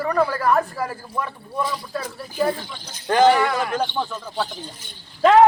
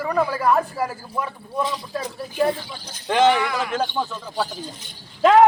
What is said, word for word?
நம்மளுக்கு ஆர்ட்ஸ் காலேஜுக்கு போறது பூரா புட்டா இருக்குது கேள்விப்பட்டேன். இதெல்லாம் விளக்கமா சொல்ற பட்டீங்க.